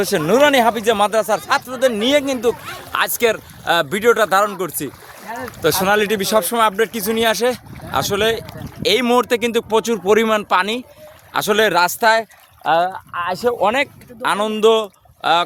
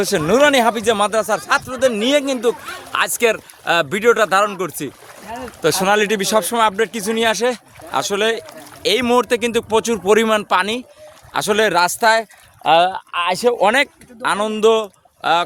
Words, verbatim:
নুরানি হাফিজা মাদ্রাসার ছাত্রদের নিয়ে কিন্তু আজকের ভিডিওটা ধারণ করছি। তো সোনালী টিভি সবসময় আপডেট কিছু নিয়ে আসে। আসলে এই মুহূর্তে কিন্তু প্রচুর পরিমাণ পানি, আসলে রাস্তায় এসে অনেক আনন্দ